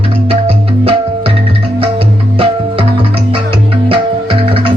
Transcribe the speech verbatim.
(no speech)